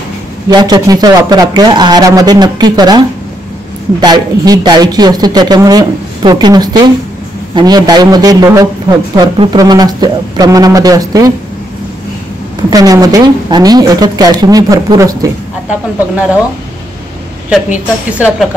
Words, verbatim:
या चटणीचा वापर आपल्या आहारामध्ये नक्की करा। डाळ ही डाळीची असते, त्याच्यामुळे प्रोटीन असते आणि या डाळीमध्ये लोह भरपूर प्रमाणात असते प्रमाणामध्ये असते फुटाण्यामध्ये, आणि याच्यात कॅल्शियम भरपूर असते। आता आपण बघणार आहोत चटणीचा तिसरा प्रकार।